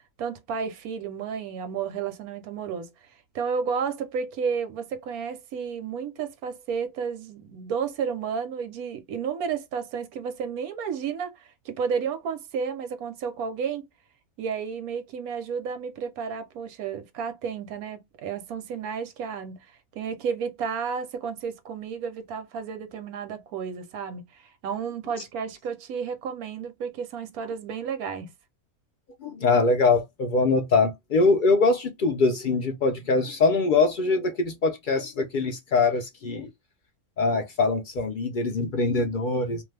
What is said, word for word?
Tanto pai, filho, mãe, amor, relacionamento amoroso. Então eu gosto porque você conhece muitas facetas do ser humano e de inúmeras situações que você nem imagina que poderiam acontecer, mas aconteceu com alguém. E aí meio que me ajuda a me preparar, poxa, ficar atenta, né? É, são sinais que ah, tenho que evitar, se acontecer isso comigo, evitar fazer determinada coisa, sabe? É um podcast que eu te recomendo porque são histórias bem legais. Ah, legal, eu vou anotar. Eu, eu gosto de tudo, assim, de podcast, só não gosto de, daqueles podcasts daqueles caras que, ah, que falam que são líderes, empreendedores.